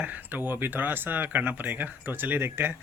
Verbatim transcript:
तो वो अभी थोड़ा सा करना पड़ेगा, तो चलिए देखते हैं।